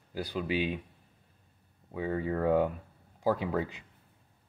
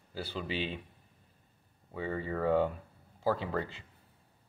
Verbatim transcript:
This would be where your uh, parking brake